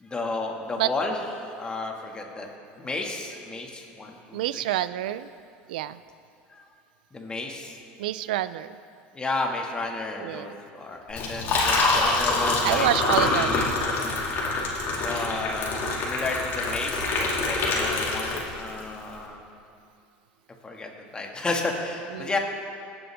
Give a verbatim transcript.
The the But wall, uh, forget that. Maze, maze, one, two, Maze three. Runner, yeah, The maze, Maze Runner. yeah, Maze Runner. Yes, Those are, and then there's the other one I like watched all of them. the similar to the maze. There's also one. Uh, I forget the title, but yeah,